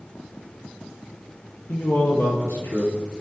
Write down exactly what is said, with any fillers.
He knew all about this trip.